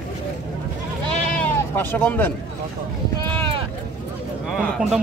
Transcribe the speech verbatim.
পাঁচশো কম দেন। কোনটা